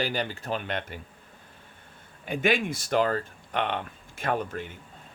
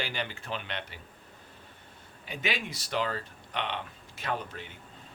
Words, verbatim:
dynamic tone mapping. And then you start um, calibrating.